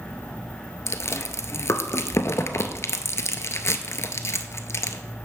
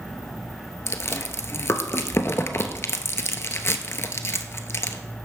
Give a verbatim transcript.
(no speech)